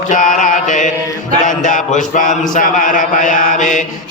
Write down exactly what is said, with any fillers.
चाराते गन्धपुष्पं समर्पयामि